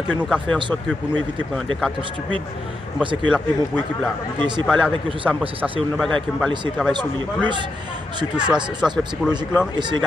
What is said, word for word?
Que nous avons fait en sorte que pour nous éviter de prendre des cartons stupides, je pense que la plus bonne pour l'équipe là. Je vais essayer de parler avec eux sur ça, je pense que ça c'est une bagage qui me va laisser travailler sur lui plus, surtout sur l'aspect psychologique là. Et